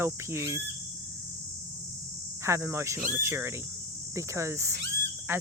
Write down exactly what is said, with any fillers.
help you have emotional maturity, because as